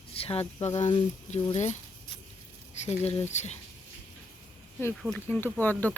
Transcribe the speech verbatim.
ছাদ বাগান জুড়ে সেজে রয়েছে। এই ফুল কিন্তু পদ্ম